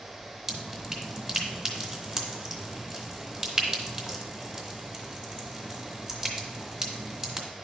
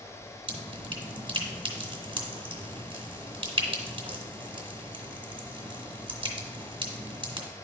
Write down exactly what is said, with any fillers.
(no speech)